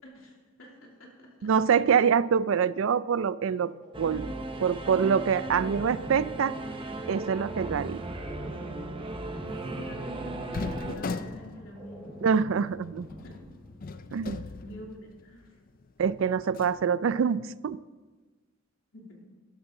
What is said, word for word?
No sé qué harías tú, pero yo por lo, en lo, por, por, por lo que a mí respecta, eso es lo que yo haría. De una. Es que no se puede hacer otra cosa.